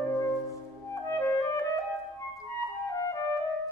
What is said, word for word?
(no speech)